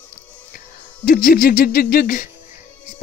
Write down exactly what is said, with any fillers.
Jug, jug, jug, jug, jug, jug.